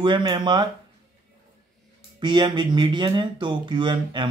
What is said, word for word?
Q M M R, P M is median है तो Q M M